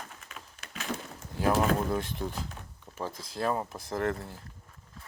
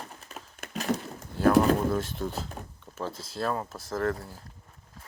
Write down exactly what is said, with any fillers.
Яма буде ось тут. Копатись яма посередині.